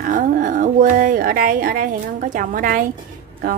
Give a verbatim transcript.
ở, ở quê ở đây ở đây thì Ngân có chồng ở đây, còn